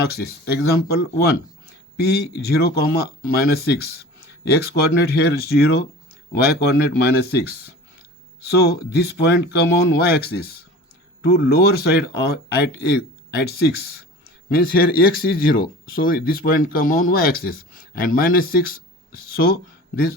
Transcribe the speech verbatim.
axis. Example one, P zero comma minus six. X coordinate here is zero, y coordinate minus six. So this point come on y axis to lower side of at at six. Means here x is zero, so this point come on y axis, and minus six, so this